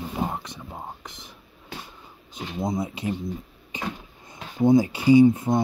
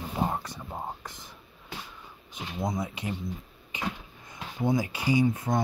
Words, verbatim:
box in a box. So the one that came from, the one that came from